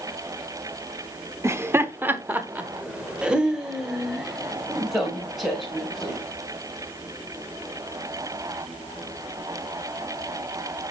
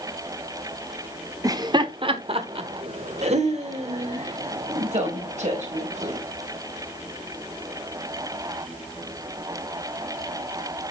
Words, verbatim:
Don't judge me, please.